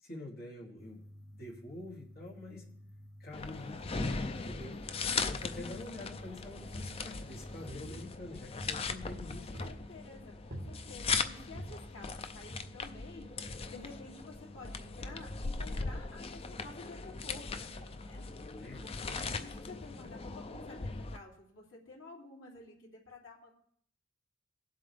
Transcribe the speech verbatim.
Se não der, eu, eu devolvo e tal, mas cabe muito. Eu só até dar uma olhada para ver se ela não faz parte desse padrão americano, já que a gente não tem isso. Com certeza, com certeza. Se essa escala sair também, de repente você pode entrar e comprar a escala do seu corpo. Você tem uma setenta calças, você tendo algumas ali que dê para dar uma